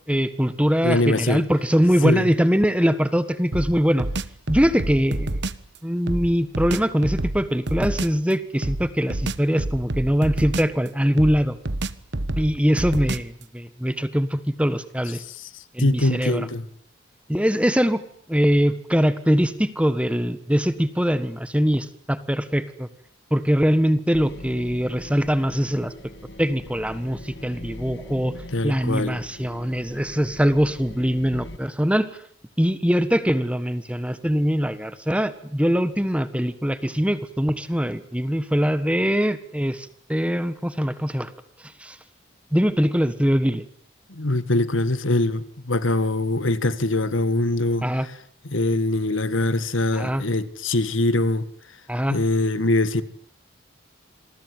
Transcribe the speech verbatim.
eh, La cultura general, animación. porque son muy buenas y Sí. también el apartado técnico es muy bueno. Fíjate que mi problema con ese tipo de películas es de que siento que las historias como que no van siempre a, cual- a algún lado y, y eso me, me, me choquea un poquito los cables en Sí, mi te cerebro. entiendo. Es, es algo eh, característico del- de ese tipo de animación y está perfecto, porque realmente lo que resalta más es el aspecto técnico, la música, el dibujo, la Tal cual. animación, es, es, es algo sublime en lo personal. Y, y ahorita que me lo mencionaste, El Niño y la Garza, yo la última película que sí me gustó muchísimo de Ghibli fue la de, este, ¿cómo se llama? ¿Cómo se llama? Dime películas de estudio Ghibli. Uy, películas de El vagabundo, El castillo vagabundo, Ajá, El niño y la garza, ajá, eh, Chihiro, ajá. eh, mi vecino.